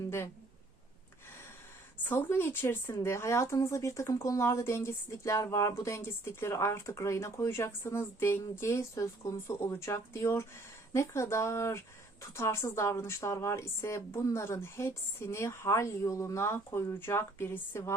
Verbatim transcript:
Salı günü içerisinde hayatınızda bir takım konularda dengesizlikler var. Bu dengesizlikleri artık rayına koyacaksınız. Denge söz konusu olacak diyor. Ne kadar tutarsız davranışlar var ise bunların hepsini hal yoluna koyacak birisi var.